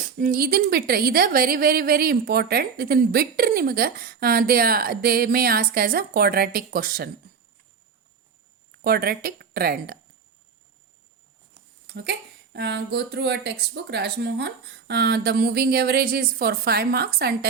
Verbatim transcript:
ಇದನ್ನು ಬಿಟ್ಟರೆ ಇದೇ ವೆರಿ ವೆರಿ ವೆರಿ ಇಂಪಾರ್ಟೆಂಟ್. ಇದನ್ನು ಬಿಟ್ಟರೆ ನಿಮಗೆ they they may ask as a quadratic question, quadratic trend. Okay, uh, go through a textbook, Rajmohan. Uh, the moving average is for five marks and